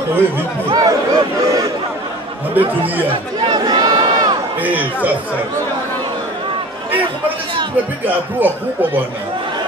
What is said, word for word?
Owe vipi? Mwambie tulia. Eh, sasa. Eh, kumaliza sisi tumepiga hatua kubwa bwana.